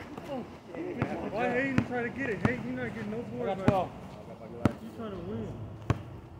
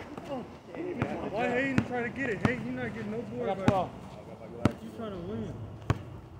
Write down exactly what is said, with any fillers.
Why Hayden try to get it? Hayden, you're not getting this way. I got twelve. You trying to win.